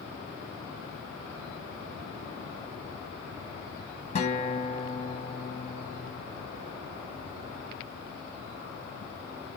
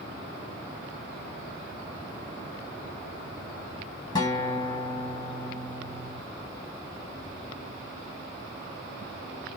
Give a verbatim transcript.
(no speech)